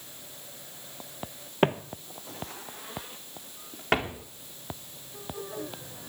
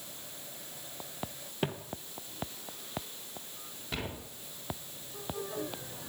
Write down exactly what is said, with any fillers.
(no speech)